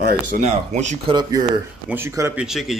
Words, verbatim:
All right, so now once you cut up your once you cut up your chicken,